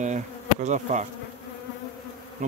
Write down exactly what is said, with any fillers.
Eh, cosa fa? Non